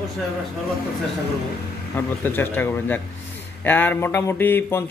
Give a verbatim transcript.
অবশ্যই আমরা সর্বোচ্চ চেষ্টা করব সর্বোচ্চ চেষ্টা করবেন। যাক, আর মোটামুটি